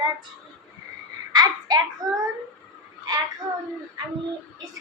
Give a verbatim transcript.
আজ এখন এখন আমি